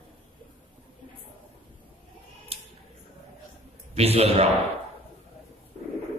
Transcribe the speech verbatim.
Visual round.